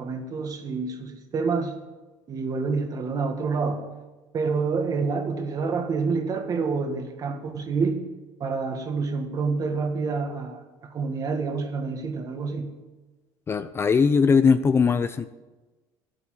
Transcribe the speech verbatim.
medicamentos y sus sistemas y vuelven y se trasladan a otro lado. Pero eh, la, utiliza la rapidez militar, pero en el campo civil, para dar solución pronta y rápida a, a comunidades, digamos, que la necesitan, algo así. Claro, ahí yo creo que tiene un poco más de sentido